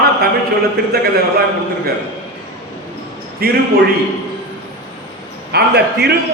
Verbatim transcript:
தமிழ் சொல்ல திருத்த கதை தான் கொடுத்திருக்காரு திருமொழி. அந்த திரு